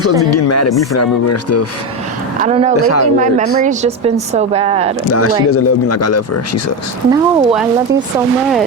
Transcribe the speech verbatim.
supposed to be getting mad at me for not remembering stuff. I don't know. That's lately, my memory's just been so bad. Nah, like, she doesn't love me like I love her. She sucks. No, I love you so much.